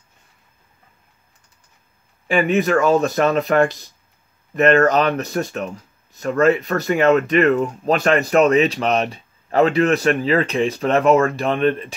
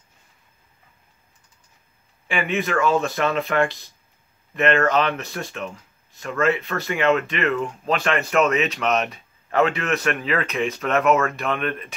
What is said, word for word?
And these are all the sound effects that are on the system. So right, first thing I would do, once I install the H mod, I would do this in your case, but I've already done it